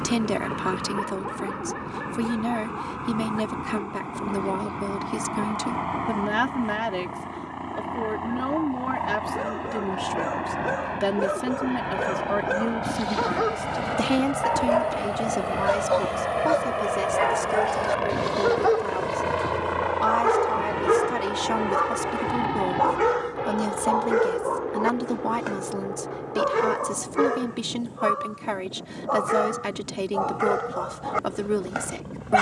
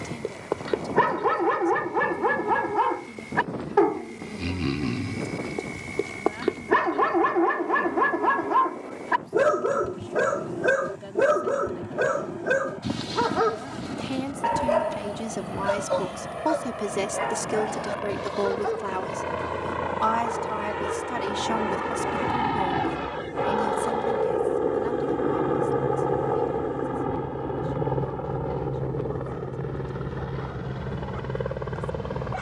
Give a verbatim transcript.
tender at parting with old friends, for you know you may never come back from the wild world he is going to. The mathematics are no more absolute thunderstorms than the sentiment or insignificance. The hands that turn the pages of wise books also possessed the skill to decorate the wall with flowers. Eyes tired with study shone with hospitable warmth on the assembling guests, and under the white muslins beat hearts as full of ambition, hope and courage as those agitating the broadcloth of the ruling sect.